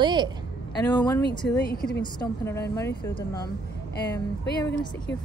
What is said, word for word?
Late. I know, one week too late. You could have been stomping around Murrayfield and Mum. Um, but yeah, we're going to sit here